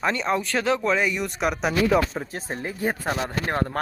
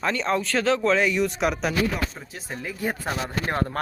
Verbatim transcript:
आणि औषधं गोळ्या यूज करताना डॉक्टरचे सल्ले घेत चला. धन्यवाद.